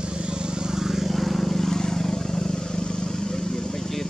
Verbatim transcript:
ไม่กิน